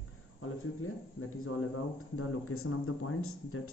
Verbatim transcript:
All of you clear? That is all about the location of the points. That's